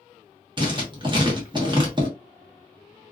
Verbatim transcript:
(no speech)